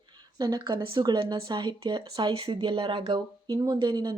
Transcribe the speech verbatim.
ನನ್ನ ಕನಸುಗಳನ್ನು ಸಾಹಿತ್ಯ ಸಾಯಿಸಿದ್ಯಲ್ಲ ರಾಘವ್, ಇನ್ನು ಮುಂದೆ ನಿನ್ನ